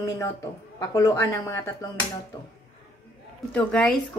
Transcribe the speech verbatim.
minuto. Pakuluan ng mga tatlong minuto. Ito guys,